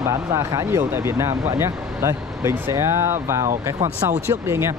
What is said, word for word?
bán ra khá nhiều tại Việt Nam các bạn nhé. Đây, mình sẽ vào cái khoang sau trước đi anh em.